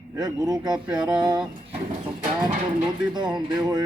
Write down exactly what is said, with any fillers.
ਇਹ ਗੁਰੂ ਕਾ ਪਿਆਰਾ ਸੁਲਤਾਨਪੁਰ ਲੋਧੀ ਤੋਂ ਹੁੰਦੇ ਹੋਏ